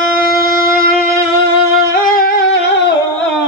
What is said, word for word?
(no speech)